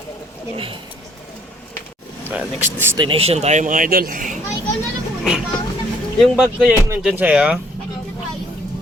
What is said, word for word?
Uh, next destination tayo mga idol. Yung bag ko yung nandyan sa'yo.